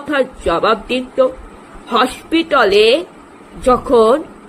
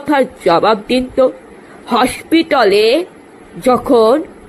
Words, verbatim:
কথার জবাব দিন তো। হসপিটালে যখন